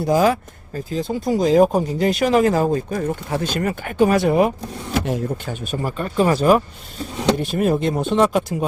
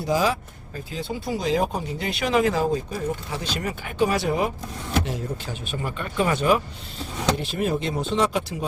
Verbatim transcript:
뒤에 송풍구 에어컨 굉장히 시원하게 나오고 있고요. 이렇게 닫으시면 깔끔하죠. 네, 이렇게 하죠. 정말 깔끔하죠. 내리시면 여기 뭐 수납 같은 거